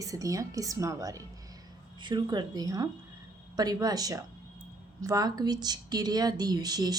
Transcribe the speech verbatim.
ਇਸ ਦੀਆਂ ਕਿਸਮਾਂ ਬਾਰੇ। ਸ਼ੁਰੂ ਕਰਦੇ ਹਾਂ। ਪਰਿਭਾਸ਼ਾ। ਵਾਕ ਵਿੱਚ ਕਿਰਿਆ ਦੀ ਵਿਸ਼ੇਸ਼